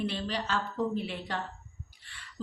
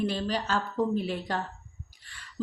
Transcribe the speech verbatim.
महीने में आपको मिलेगा।